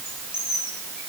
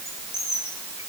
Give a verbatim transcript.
(no speech)